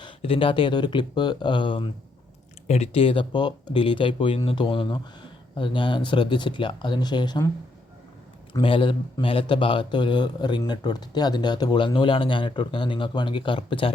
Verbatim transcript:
ഇതിൻ്റെ അകത്ത് ഏതോ ഒരു ക്ലിപ്പ് എഡിറ്റ് ചെയ്തപ്പോൾ ഡിലീറ്റായി പോയി എന്ന് തോന്നുന്നു. അത് ഞാൻ ശ്രദ്ധിച്ചിട്ടില്ല. അതിനുശേഷം മേലെ മേലത്തെ ഭാഗത്ത് ഒരു റിങ് ഇട്ട് കൊടുത്തിട്ട് അതിൻ്റെ അകത്ത് വുളൻ നൂലാണ് ഞാൻ ഇട്ട് കൊടുക്കുന്നത്. നിങ്ങൾക്ക് വേണമെങ്കിൽ കറുപ്പ് ചര